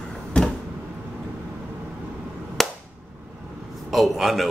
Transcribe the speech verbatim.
Oh, I know.